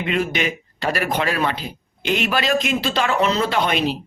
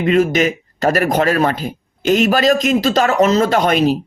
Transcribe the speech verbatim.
বিরুদ্ধে তাদের ঘরের মাঠে। এইবারেও কিন্তু তার অন্যতা হয়নি।